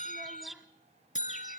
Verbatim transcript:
(no speech)